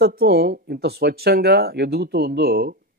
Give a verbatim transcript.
మనస్తత్వం ఇంత స్వచ్ఛంగా ఎదుగుతూ ఉందో